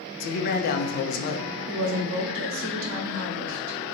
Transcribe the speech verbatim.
So he ran down and told his mother. He was invoked at Seatown Harvest.